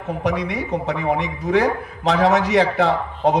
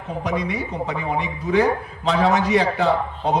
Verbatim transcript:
company নেই, company অনেক দূরে, মাঝামাঝি একটা